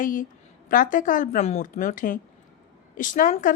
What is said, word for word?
प्रातःकाल ब्रह्म मुहूर्त में उठें, स्नान कर